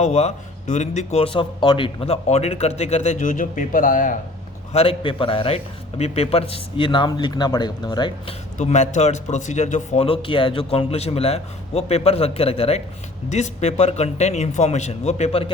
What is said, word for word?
हुआ during the course of audit, मतलब audit करते करते जो जो पेपर आया, हर एक पेपर आया, राइट। अब ये पेपर, ये नाम लिखना पड़ेगा अपने को, राइट। तो मेथड्स, प्रोसीजर जो फॉलो किया है, जो कंक्लूजन मिला है, वो पेपर रख के रखता है, right. This paper contain information, वो पेपर क्या